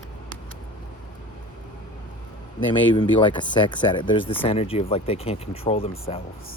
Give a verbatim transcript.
They may even be like a sex addict. There's this energy of like they can't control themselves.